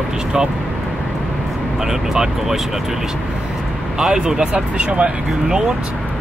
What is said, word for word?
Wirklich top. Man hört nur Fahrtgeräusche natürlich. Also, das hat sich schon mal gelohnt.